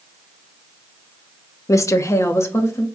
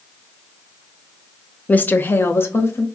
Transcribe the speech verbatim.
Mister Hale was one of them.